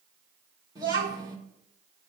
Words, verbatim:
Yes.